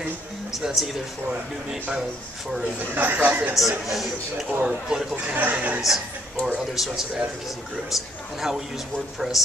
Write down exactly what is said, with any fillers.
So that's either for new uh, for nonprofits or political campaigns or other sorts of advocacy groups, and how we use WordPress